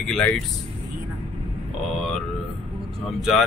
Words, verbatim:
की लाइट्स और हम जा